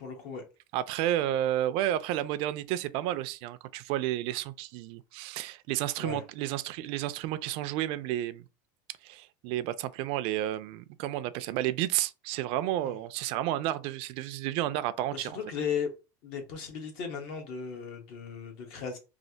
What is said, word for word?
pour le coup, ouais. Après, euh, ouais, après la modernité, c'est pas mal aussi, hein, quand tu vois les, les sons qui, les instruments, Ouais. les instru- les instruments qui sont joués, même les, les, bah, tout simplement les, euh, comment on appelle ça, bah, les beats, c'est vraiment, c'est c'est vraiment un art, de, c'est devenu c'est devenu un art à part Mais entière en surtout que fait. les, les possibilités maintenant de, de, de création